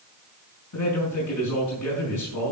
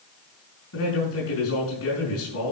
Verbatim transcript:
But I don't think it is altogether his fault.